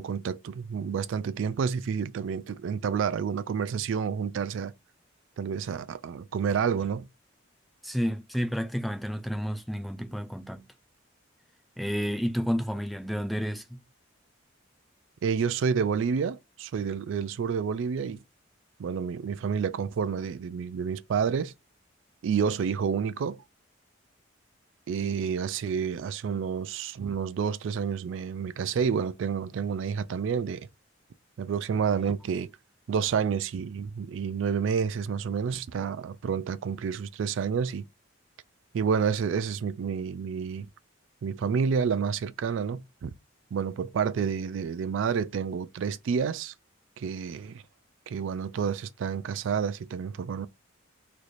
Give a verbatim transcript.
contacto bastante tiempo, es difícil también te- entablar alguna conversación o juntarse a, tal vez a, a a comer algo, ¿no? Sí, sí, prácticamente no tenemos ningún tipo de contacto. Eh, ¿y tú con tu familia? ¿De dónde eres? Eh, yo soy de Bolivia, soy del, del sur de Bolivia y bueno, mi, mi familia conforma de, de, mi- de mis padres y yo soy hijo único. Eh, hace, hace unos, unos dos, tres años me, me casé y bueno, tengo, tengo una hija también de aproximadamente dos años y, y nueve meses más o menos. Está pronta a cumplir sus tres años y, y bueno, ese, ese es mi, mi, mi, mi familia, la más cercana, ¿no? Bueno, por parte de, de, de madre tengo tres tías que, que, bueno, todas están casadas y también formaron.